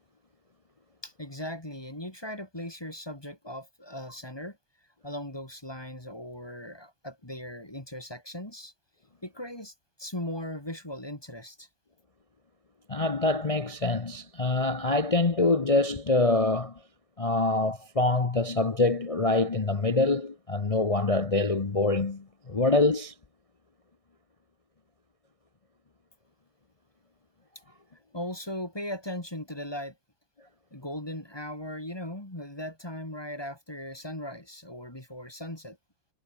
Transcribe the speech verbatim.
Exactly, and you try to place your subject off uh, center along those lines or at their intersections. It creates more visual interest. Uh, that makes sense. Uh, I tend to just uh, uh, flaunt the subject right in the middle, and no wonder they look boring. What else? Also, pay attention to the light golden hour, you know, that time right after sunrise or before sunset.